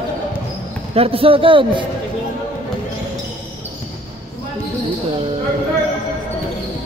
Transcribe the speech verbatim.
thirty seconds.